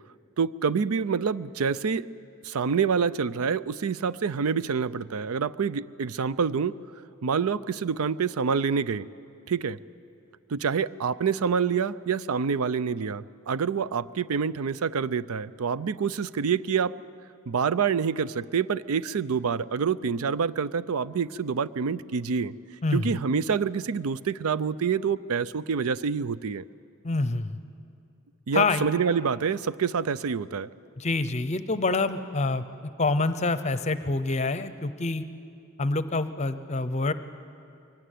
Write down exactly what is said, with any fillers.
तो कभी भी मतलब जैसे सामने वाला चल रहा है, उसी हिसाब से हमें भी चलना पड़ता है। अगर आपको एक एग्ज़ाम्पल दूँ, मान लो आप किसी दुकान पे सामान लेने गए, ठीक है? तो चाहे आपने सामान लिया या सामने वाले ने लिया, अगर वो आपकी पेमेंट हमेशा कर देता है, तो आप भी कोशिश करिए कि आप बार-बार नहीं कर सकते, पर एक से दो बार, अगर वो तीन चार बार करता है, तो आप भी एक से दो बार पेमेंट कीजिए। हुँ, क्योंकि हुँ। हमेशा अगर किसी की दोस्ती खराब होती है, तो वो पैसों की वजह से ही होती है। हुँ, हुँ। ये आप हाँ, समझने वाली बात है, सबके साथ ऐसा ही होता है। जी, जी। ये तो बड़ा अ, कॉमन सा फ़ैसेट हो गया है क्योंकि हम लोग का अ अ, वर्क